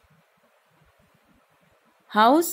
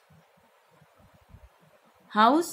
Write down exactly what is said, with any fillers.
House